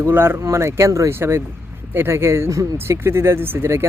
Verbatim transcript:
এগুলার মানে কেন্দ্র হিসাবে এটাকে স্বীকৃতি দেওয়া দিচ্ছে, যেটা